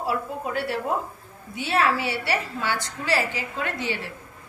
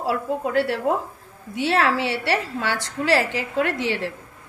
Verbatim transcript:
অল্প করে দেব, দিয়ে আমি এতে মাছগুলো এক এক করে দিয়ে দেব।